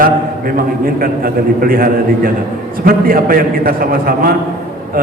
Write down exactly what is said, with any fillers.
Memang inginkan agar dipelihara, dijaga. Seperti apa yang kita sama-sama